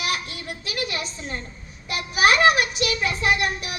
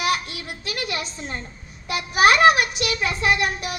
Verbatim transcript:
ఈ వృత్తిని చేస్తున్నాను. తద్వారా వచ్చే ప్రసాదంతో